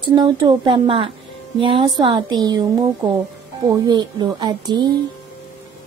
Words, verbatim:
ကျွန်ုပ်တို့ဘက်မှများစွာတင်ယူမှုကိုပို၍လိုအပ်သည်